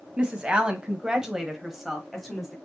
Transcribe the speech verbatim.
Missus Allen congratulated herself as soon as the